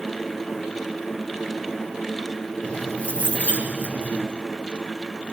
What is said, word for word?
(no speech)